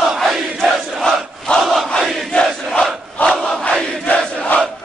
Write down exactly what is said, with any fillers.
الله محيي جيش الحق، الله محيي جيش الحق، الله محيي جيش الحق.